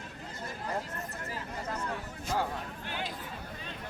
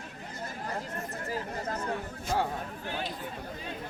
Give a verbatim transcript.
हाँ हाँ